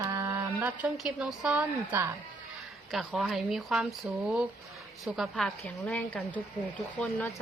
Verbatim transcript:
ตามรับชมคลิปน้องซ่อนจ้ะก็ขอให้มีความสุขสุขภาพแข็งแรงกันทุกผู้ทุกคนเนาะ